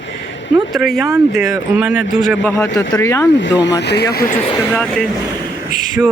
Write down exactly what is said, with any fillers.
Ну, троянди, у мене дуже багато троянд вдома, то я хочу сказати, що